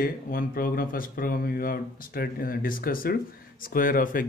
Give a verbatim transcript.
One program, first program you have studied, uh, discussed square of a